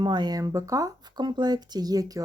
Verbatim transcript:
Має ем бе ка в комплекті, є кю ар